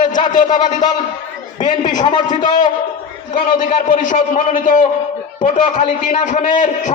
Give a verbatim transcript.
জাতীয়তাবাদী দল বিএনপি সমর্থিত গণ অধিকার পরিষদ মনোনীত পটুয়াখালী তিন আসনের